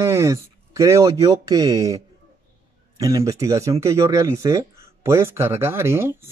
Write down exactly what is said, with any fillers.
Pues, creo yo que en la investigación que yo realicé, puedes cargar, ¿eh?